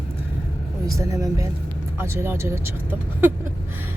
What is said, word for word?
O yüzden hemen ben acele acele çıktım.